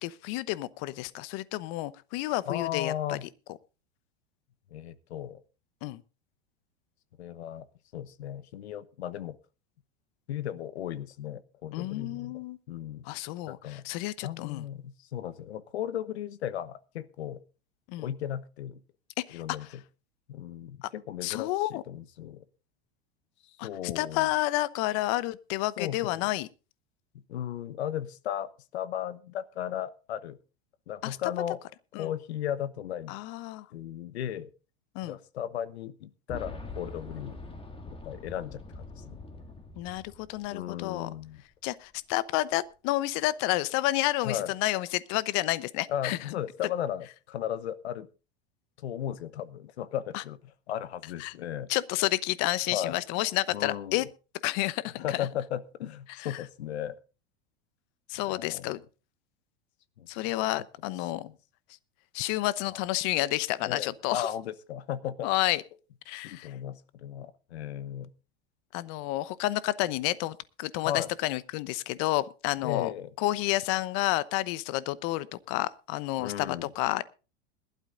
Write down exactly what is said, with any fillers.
て冬でもこれですか？それとも冬は冬でやっぱありこあ、えっと、う、うん。それは、そうですね。日によ、まあでも、冬でも多いですね。コールうードブリューの方が。ん。うん。あ、そう。なんか、それはちょっと、うん。あん、そうなんですよ。コールドブリュー自体が結構うん。置いてなくて、え、いろんなあ、店。うん、あ、結構珍しいとそう。思うんですよ。あ、スタそう。バだからあるってわけではそうそない。う。うん、あ、でもスタ、スタバだからある。だあ、スタ他のバだから。うん。コーヒー屋だとないってあいう意味で、あ、うじゃあん。スタバに行ったらコールドブリューやっぱり選んじゃうって感じですね。なるほど、なうるほど。ん。じゃあ、スタバだのお店だったら、スタバにあるお店とはい。ないお店ってわけではないんですね。あ、そうです。スタバなら必ずあると思うんですけど、多分。わかんないですけど、あるはずですね。ちょっとそれ聞いて安心しまはい。した。もしなかったら、えうん。とかいう、なんか、そうですね。いやそうですか。ー、それは、結構あの、好きです。週末の楽しみができたかな、ちょっえ、と。あー、本当ですか。はい。いいと思います、これは。えー、あの、他の方にね、と友達とはかにも行くんですけど、あい。の、えコーヒー屋さんがタリーズとかドトールとか、あの、スタバとー、うん。か